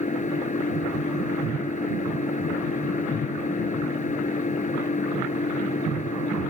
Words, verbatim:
(no speech)